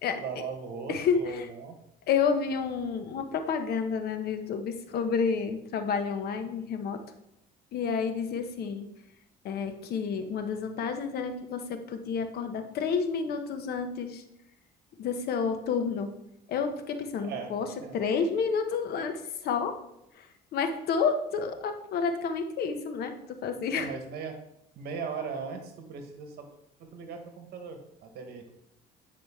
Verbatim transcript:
É, Lavava o rosto ou não? eu vi um- uma propaganda, né, no YouTube sobre trabalho online, remoto, e aí dizia assim, é, que uma das vantagens era que você podia acordar três minutos antes do seu turno. Eu fiquei pensando, É, poxa, três minutos antes só? Mas tu, tu, é praticamente isso, né, que tu fazia. não, mas meia, meia hora antes tu precisa só pra tu ligar teu computador, a T L I.